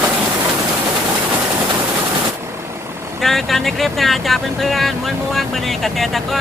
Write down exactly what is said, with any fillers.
เจอกันในคลิปหน้าจ้าเพื่อนๆม้วนๆมาในกระแตตะก้อ